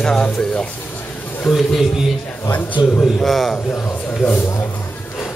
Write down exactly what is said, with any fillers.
咖啡哦。各位贵宾啊，这位啊，要好，要有爱啊。